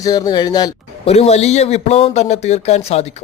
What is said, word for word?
ചേർന്ന് കഴിഞ്ഞാൽ ഒരു വലിയ വിപ്ലവം തന്നെ തീർക്കാൻ സാധിക്കും.